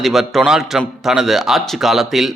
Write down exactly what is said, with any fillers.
அதிபர் Donald Trump தனது ஆட்சி காலத்தில்